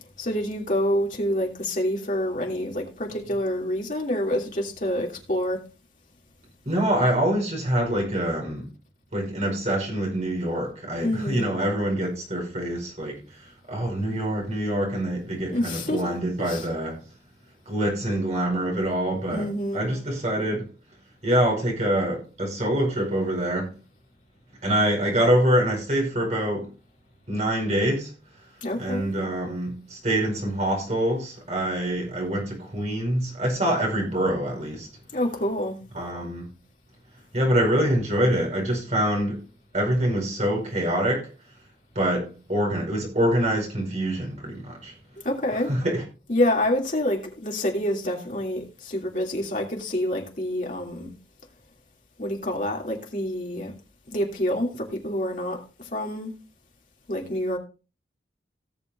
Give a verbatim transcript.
So did you go to like the city for any like particular reason, or was it just to explore? No, I always just had like um like an obsession with New York. I you know, everyone gets their face like, oh, New York, New York, and they, they get kind of blinded by the glitz and glamour of it all. But I just decided, yeah, I'll take a, a solo trip over there. And I, I got over it and I stayed for about nine days Okay. and um, stayed in some hostels. I I went to Queens. I saw every borough at least. Oh, cool. Um, yeah, but I really enjoyed it. I just found everything was so chaotic, but organ. It was organized confusion, pretty Okay. much. Yeah, I would say like the city is definitely super busy, so I could see like the um what do you call that? Like the the appeal for people who are not from like New York